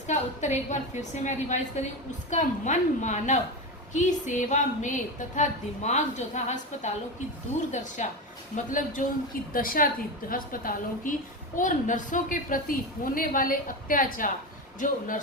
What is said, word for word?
इसका उत्तर एक बार फिर से मैं रिवाइज करी। उसका मन मानव की सेवा में तथा दिमाग जो था अस्पतालों की दूरदर्शा, मतलब जो उनकी दशा थी अस्पतालों की और नर्सों के प्रति होने वाले अत्याचार, जो